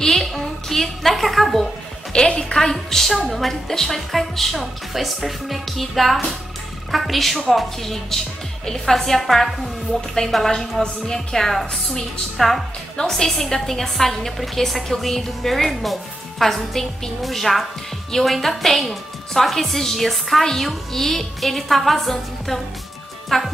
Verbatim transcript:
E um que, né, que acabou. Ele caiu no chão, meu marido deixou ele cair no chão, que foi esse perfume aqui da Capricho Rock, gente. Ele fazia par com um outro da embalagem rosinha, que é a Sweet, tá? Não sei se ainda tem essa linha, porque esse aqui eu ganhei do meu irmão faz um tempinho já, e eu ainda tenho. Só que esses dias caiu e ele tá vazando, então tá com